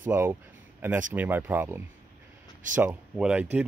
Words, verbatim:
flow, and that's gonna be my problem. So what I did